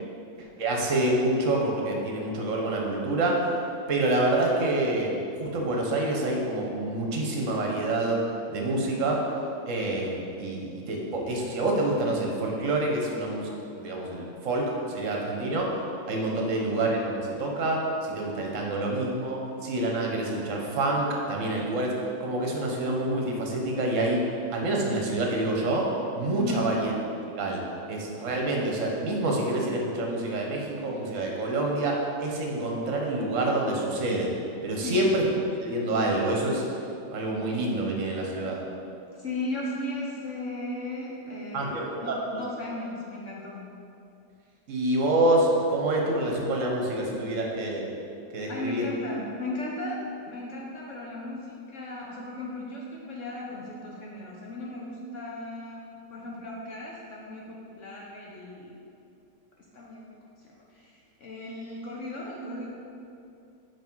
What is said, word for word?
que hace mucho, porque tiene mucho que ver con la cultura, pero la verdad es que justo en Buenos Aires hay como muchísima variedad de música, eh, y, y te, eso, si a vos te gusta, no sé, el folclore, que es una música, digamos, el folk sería argentino, hay un montón de lugares donde se toca. Si te gusta el tango, lo mismo. Si de la nada querés escuchar funk, también hay lugares. Como que es una ciudad muy multifacética y hay, al menos en la ciudad que digo yo, mucha variedad. Es realmente, o sea, mismo si querés ir a escuchar música de México, música de Colombia, es encontrar el lugar donde sucede, pero siempre sucediendo algo. Eso es algo muy lindo que tiene la ciudad. Sí, yo fui hace Ah, qué eh, do- onda. dos años, me encantó. ¿Y vos, cómo es tu relación con la música si tuvieras que, que Ay, me encanta, describir? me encanta, me encanta, pero la música, o sea, por ejemplo, yo estoy peleada con ciertos géneros. A mí no me gusta, por ejemplo, acá está muy popular el, está muy, ¿cómo se llama? El corrido, el corrido.